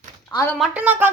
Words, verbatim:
அதை மட்டும் நான்